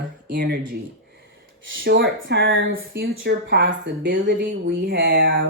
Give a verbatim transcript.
energy. Short-term future possibility, we have